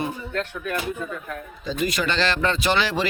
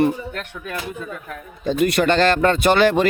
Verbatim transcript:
দুইশো টাকায় আপনার চলে